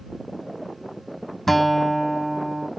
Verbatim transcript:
(no speech)